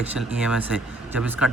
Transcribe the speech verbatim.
action E M S है, जब इसका